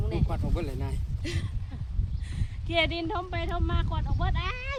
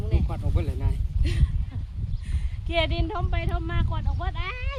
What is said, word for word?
กวาดออกเบิดเลยนายเที่ยดินทมไปทมมากวาดออกเบิดอ้าย